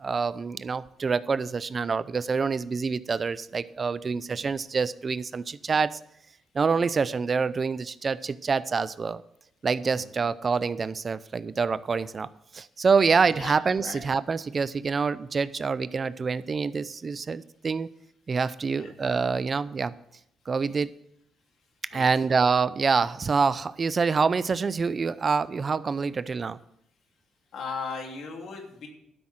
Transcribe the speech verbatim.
um, you know to record the session and all, because everyone is busy with others, like uh, doing sessions, just doing some chit chats. Not only session, they are doing the chit chat chit chats as well, like just uh, calling themselves like without recordings and all. So yeah, it happens, it happens, because we cannot judge or we cannot do anything in this, this thing. We have to uh, you know yeah, go with it. And uh, yeah, so how- you said how many sessions you you uh, you have completed till now?